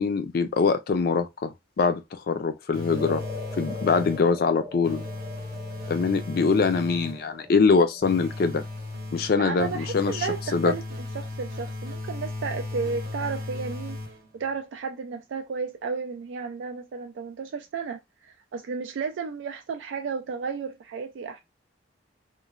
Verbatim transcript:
إن بيبقى وقت المراهقة بعد التخرُّج، في الهجرة، في ال بعد الجواز على طول، فاهماني؟ بيقول أنا مين، يعني إيه اللي وصّلني لكده؟ مش أنا لأ، ده، أنا مش أنا باحس إنها الشخص ده. بتختلف من شخص لشخص، ممكن ناس ت ت تعرف هي مين وتعرف تحدد نفسها كويس أوي من وهي عندها مثلًا تمنتاشر سنة، أصل مش لازم يحصل حاجة وتغيُّر في حياتي أح